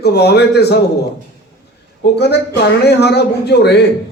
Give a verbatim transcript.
ਕਵਾਵੇ ਤੇ ਸਭ ਹੋਆ। ਉਹ ਕਹਿੰਦੇ ਕਰਨੇ ਹਾਰਾ ਬੂਝੋ ਰੇ।